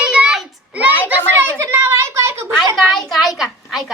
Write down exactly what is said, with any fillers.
ऐका ऐका ऐका ऐका